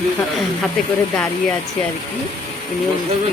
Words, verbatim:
হাতে করে দাঁড়িয়ে আছে আর কি।